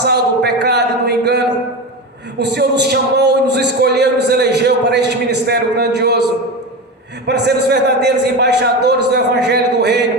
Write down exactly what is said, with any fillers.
do pecado e do engano. O Senhor nos chamou e nos escolheu e nos elegeu para este ministério grandioso, para sermos verdadeiros embaixadores do Evangelho do Reino.